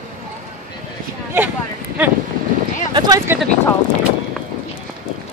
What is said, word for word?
That's why it's good to be tall too.